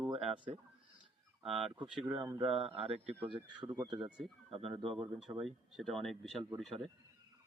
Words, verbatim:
আছে। আর খুব শীঘ্রই আমরা আরেকটি প্রজেক্ট শুরু করতে যাচ্ছি, আপনারা দোয়া করবেন সবাই, সেটা অনেক বিশাল পরিসরে।